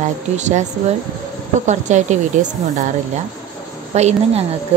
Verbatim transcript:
Back to Isha's world. ഇപ്പോൾ കുറച്ചായിട്ട് videos ഒന്നും ഉണ്ടാകാറില്ല. അപ്പോൾ ഇന്ന് ഞങ്ങൾക്ക്